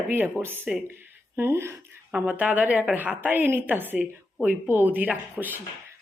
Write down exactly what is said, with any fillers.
বিয়ে করছে। হুম আমার দাদারে একবার হাতায় নিতাছে ওই বৌদি রাক্ষসী।